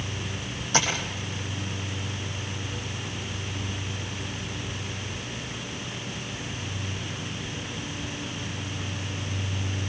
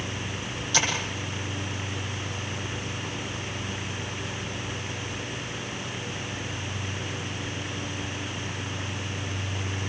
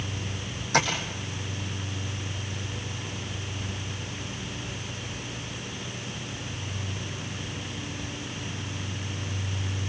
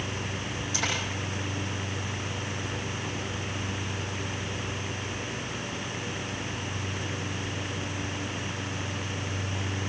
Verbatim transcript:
(no speech)